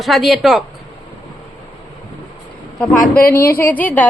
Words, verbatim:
শসা দিয়ে টক। তো ভাত বেড়ে নিয়ে এসে গেছি।